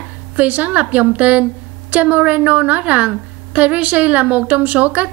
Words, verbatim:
vị sáng lập dòng tên, Che Moreno nói rằng thầy Ricci là một trong số các